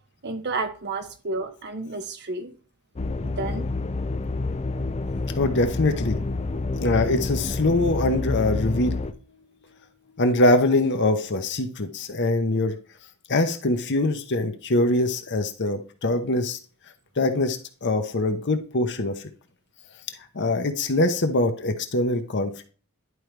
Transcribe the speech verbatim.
into atmosphere and mystery, then Oh, definitely. Uh, it's a slow and uh, reveal unraveling of uh, secrets, and you're as confused and curious as the protagonist protagonist uh, for a good portion of it. Uh, it's less about external conflict